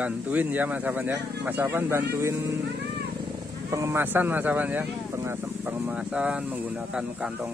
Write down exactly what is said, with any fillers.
Bantuin ya Mas Afan ya. Mas Afan bantuin pengemasan Mas Afan ya. Pengemasan menggunakan kantong